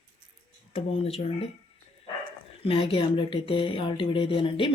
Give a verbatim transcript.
ఎంత బాగుందో చూడండి. మ్యాగీ ఆమ్లెట్ అయితే ఆల్టి విడేదేనండి.